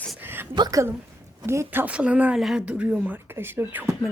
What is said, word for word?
Bakalım G T A falan hala duruyor mu arkadaşlar? Çok merak